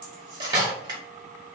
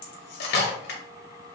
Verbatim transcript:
(no speech)